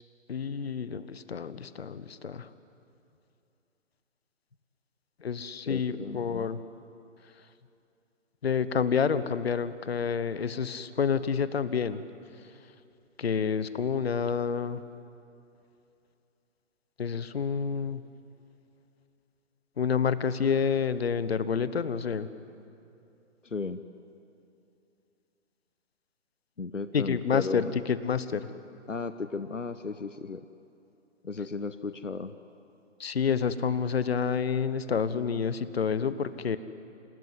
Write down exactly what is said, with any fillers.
Y ¿dónde está? ¿Dónde está? ¿Dónde está? Es sí, por le cambiaron, cambiaron, que eso es buena noticia también, que es como una, eso es un, una marca así de, de vender boletas, no sé. Sí, beta, Ticketmaster, pero... Ticketmaster. Ah, Ticket... Ah, sí, sí, sí, sí. Ese sí lo he escuchado. Sí, esa es famosa ya en Estados Unidos y todo eso porque